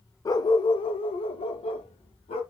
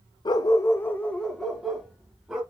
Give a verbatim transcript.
(no speech)